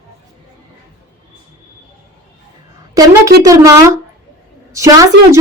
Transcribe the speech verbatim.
તેમના ખેતરમાં છ્યાસી